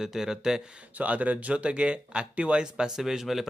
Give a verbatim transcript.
ಇರುತ್ತೆ. ಸೊ ಅದರ ಜೊತೆಗೆ ಆಕ್ಟಿವ್ ವಾಯ್ಸ್ ಪ್ಯಾಸಿವ್ ಏಜ್ ಮೇಲೆ